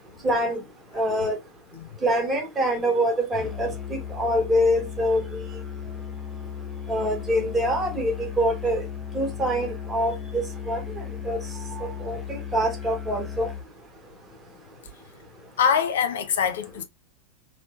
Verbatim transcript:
clim- uh, climate and was fantastic. Always uh, we uh, Jane, they are really got uh, to sign off this one and the supporting cast of also. I am excited to